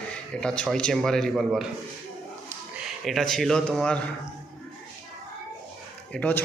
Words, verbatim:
এটা ছয় চেম্বারের রিভলভার। এটা ছিল তোমার, এটাও